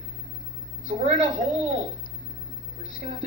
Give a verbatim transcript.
So we're in a hole. We're just going to have to